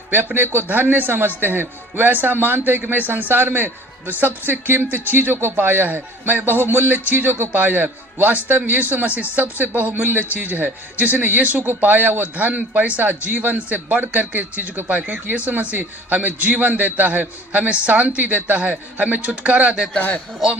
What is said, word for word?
वे अपने को धन्य समझते हैं, वे ऐसा मानते हैं कि मैं संसार में सबसे कीमती चीज़ों को पाया है, मैं बहुमूल्य चीज़ों को पाया है। वास्तव में यीशु मसीह सबसे बहुमूल्य चीज़ है। जिसने यीशु को पाया वो धन पैसा जीवन से बढ़ करके चीज़ को पाया, क्योंकि यीशु मसीह हमें जीवन देता है, हमें शांति देता है, हमें छुटकारा देता है और